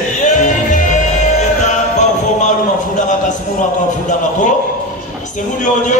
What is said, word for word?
C'est vous